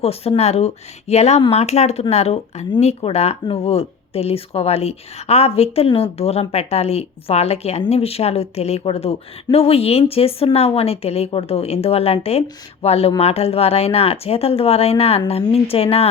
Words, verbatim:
వస్తున్నారు, ఎలా మాట్లాడుతున్నారు అన్నీ కూడా నువ్వు తెలుసుకోవాలి. ఆ వ్యక్తులను దూరం పెట్టాలి. వాళ్ళకి అన్ని విషయాలు తెలియకూడదు. నువ్వు ఏం చేస్తున్నావు అని తెలియకూడదు. ఎందువల్ల అంటే వాళ్ళు మాటల ద్వారా అయినా చేతల ద్వారా అయినా నమ్మించైనా